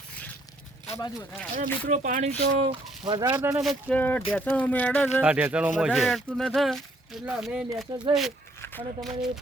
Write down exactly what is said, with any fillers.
આ બાજુ અરે મિત્રો પાણી તો વધારતા ને ઢેસણો મેળે છે. હા ઢેસણો માં છે એટલું નથી એટલે અમે નેચર જઈ અને તમારે